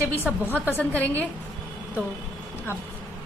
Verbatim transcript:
भी सब बहुत पसंद करेंगे। तो अब